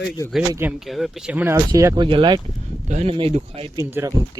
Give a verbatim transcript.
જો ઘરે કેમ કે હવે પછી હમણાં આવશે એક વાગે લાઈટ તો હે ને મેં કીધું ખાઈ પીને જરાક મૂકી